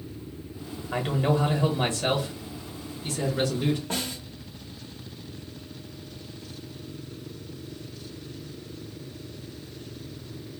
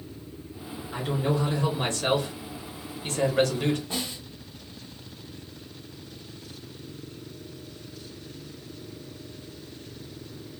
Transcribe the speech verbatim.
I don't know how to help myself, he said, resolute.